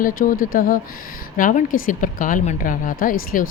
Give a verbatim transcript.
लचोदतः रावण के सिर पर काल मंडरा रहा था, इसलिए